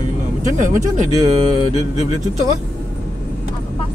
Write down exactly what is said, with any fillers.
Macam mana? Macam mana dia dia, dia boleh tutup ah?